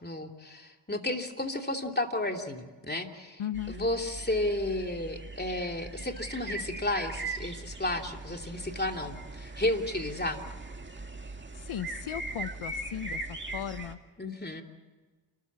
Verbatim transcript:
No no que eles como se fosse um Tupperwarezinho, né. Uhum. Você, eh, você costuma reciclar esses esses plásticos, assim, reciclar não, reutilizar? Sim, se eu compro assim, dessa forma Uhum.